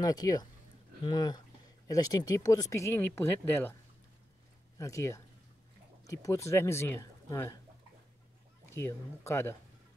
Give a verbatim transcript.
Aqui, ó, uma, elas têm tipo outros pequenininhos por dentro dela. Aqui, ó, tipo outros vermezinhos, não é? Aqui, ó, um bocado, ó.